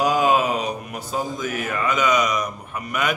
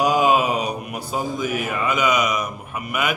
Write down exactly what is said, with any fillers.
اللهم صل على محمد.